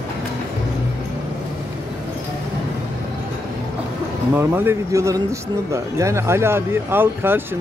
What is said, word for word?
Normalde videoların dışında da yani Ali abi al karşına